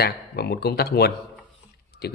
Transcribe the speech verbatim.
và một công tắc nguồn.